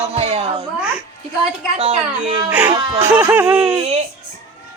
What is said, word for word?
Ngayon. Tika, tika, tika. Pogi na, pogi.